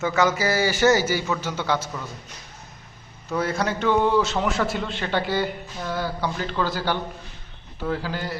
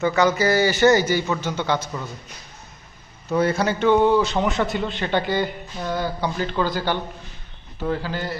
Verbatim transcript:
তো কালকে এসে এই যে এই পর্যন্ত কাজ করেছে। তো এখানে একটু সমস্যা ছিল, সেটাকে কমপ্লিট করেছে কাল। তো এখানে